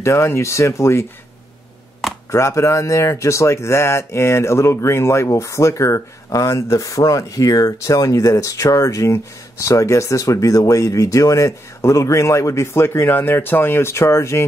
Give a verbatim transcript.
Done, you simply drop it on there just like that, and a little green light will flicker on the front here telling you that it's charging. So I guess this would be the way you'd be doing it. A little green light would be flickering on there telling you it's charging.